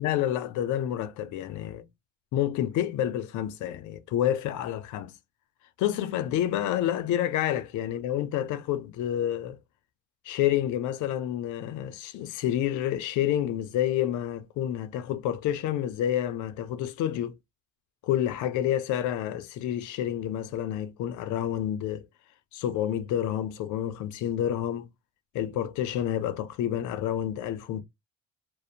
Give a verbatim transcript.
لا لا لا، ده ده المرتب يعني. ممكن تقبل بالخمسة، يعني توافق على الخمسة. تصرف قد ايه بقى؟ لا دي راجعه لك. يعني لو انت هتاخد شيرنج مثلا، آه، سرير شيرنج، مش زي ما تكون هتاخد بارتيشن، مش زي ما تاخد استوديو. كل حاجة ليها سعرها. سرير الشيرنج مثلا هيكون اراوند سبعمية درهم، سبعمية وخمسين درهم. البارتيشن هيبقى تقريبا اراوند ألف